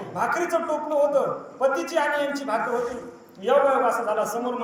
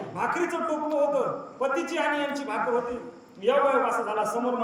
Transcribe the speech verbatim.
भाकरीचं टोपलं होतं, पतीची आणि यांची भाकर होती. योगायोग असा झाला, समोर